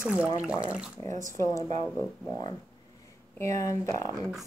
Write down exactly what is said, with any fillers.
Some warm water. Yeah, it's feeling about lukewarm. And um,